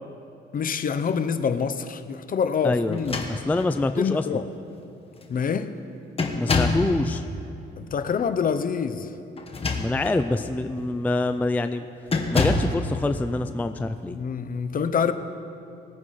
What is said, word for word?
مش يعني هو بالنسبه لمصر يعتبر اه ايوه، فيلم اصل انا ما سمعتوش فيلم اصلا. رعب. ما ايه؟ ما سمعتوش. بتاع كريم عبد العزيز. ما انا عارف بس م- ما ما يعني ما جاتش فرصه خالص ان انا اسمعه، مش عارف ليه. م- م. طب انت عارف